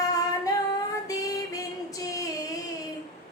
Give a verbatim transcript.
దీవించి